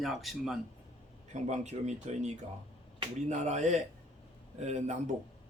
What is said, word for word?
약 십만 평방킬로미터이니까 우리나라의 남북